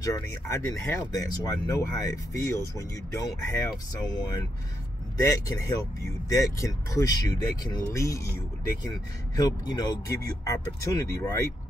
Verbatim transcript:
journey, I didn't have that. So I know how it feels when you don't have someone that can help you, that can push you, that can lead you, that can help, you know, give you opportunity, right?